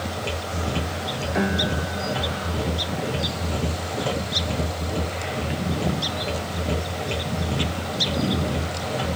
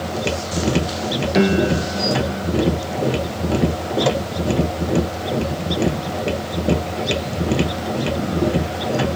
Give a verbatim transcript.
(no speech)